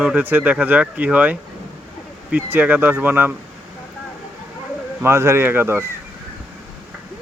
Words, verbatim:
উঠেছে, দেখা যাক কি হয়। পিচ্চি একাদশ বনাম মাঝারি একাদশ।